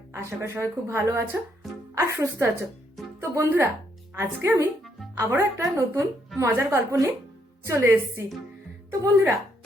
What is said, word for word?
আশা করি সবাই খুব ভালো আছো আর সুস্থ আছো। তো বন্ধুরা, আজকে আমি আবারও একটা নতুন মজার গল্প নিয়ে চলে এসেছি। তো বন্ধুরা,